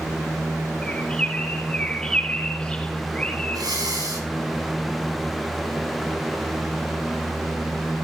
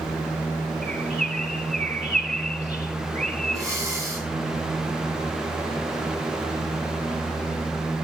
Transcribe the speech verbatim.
(no speech)